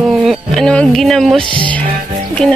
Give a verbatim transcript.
Um, ano, ginamos, ginamos.